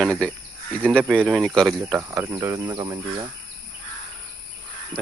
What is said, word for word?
ാണിത്. ഇതിൻ്റെ പേരും എനിക്കറിയില്ല കേട്ടോ. അറിഞ്ഞിട്ടൊന്ന് കമൻറ്റ് ചെയ്യുക.